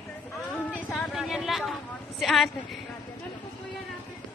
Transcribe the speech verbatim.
Hindi sa atin yan lang. Si ate.